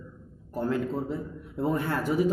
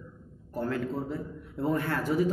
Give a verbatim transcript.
comment করবে এবং হ্যাঁ যদি